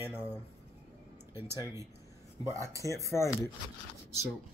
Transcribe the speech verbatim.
and uh, and tangy, but I can't find it. So